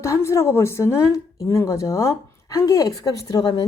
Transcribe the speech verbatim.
함수라고 볼 수는 있는 거죠. 한 개의 x값이 들어가면